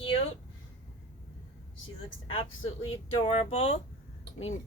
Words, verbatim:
cute. She looks absolutely adorable. I mean,